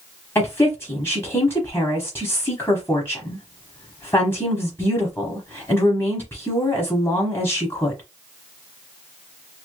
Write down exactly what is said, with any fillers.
At fifteen, she came to Paris to seek her fortune. Fantine was beautiful and remained pure as long as she could.